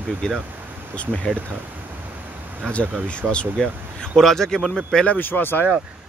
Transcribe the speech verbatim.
पे गिरा तो उसमें हेड था। राजा का विश्वास हो गया और राजा के मन में पहला विश्वास आया